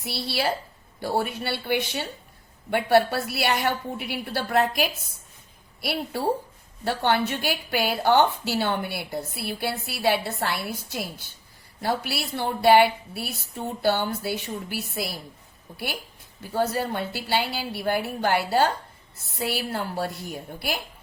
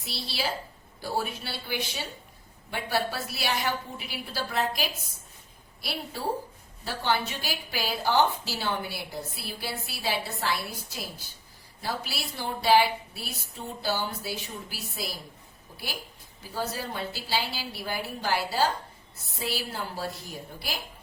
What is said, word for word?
See here the original question, but purposely I have put it into the brackets into the conjugate pair of denominators. See, you can see that the sign is changed. Now please note that these two terms, they should be same. Okay, because we are multiplying and dividing by the same number here. Okay,